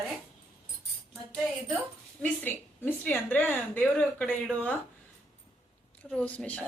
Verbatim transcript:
ಮತ್ತೆ ಇದು ಮಿಶ್ರಿ ಮಿಶ್ರಿ ಅಂದ್ರೆ ದೇವರ ಕಡೆ ಇಡುವ ರೋಸ್ ಮಿಶ್ರಿ